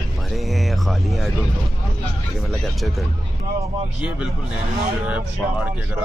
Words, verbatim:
भरे हैं या खाली हैं आई डोंट नो, लेकिन मतलब कैप्चर कर लो। ये बिल्कुल नैनी जो है पहाड़ के अगर